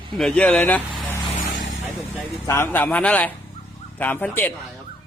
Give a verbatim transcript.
เหลือเยอะเลยนะสามสามพันเท่าไหร่สามพันเจ็ด